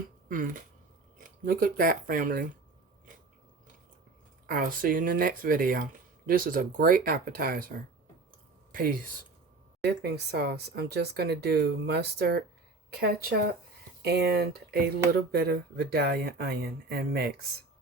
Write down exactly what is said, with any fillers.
Mm. Look at that, family. I'll see you in the next video. This is a great appetizer. Peace. Dipping sauce. I'm just going to do mustard, ketchup, and a little bit of Vidalia onion and mix.